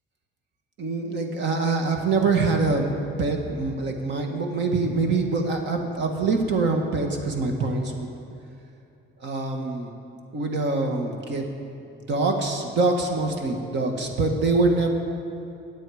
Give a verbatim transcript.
Mm, Like I, I've never had a pet. mm, Like my well, maybe maybe well I, I've I've lived around pets because my parents um would um get dogs dogs mostly dogs, but they were never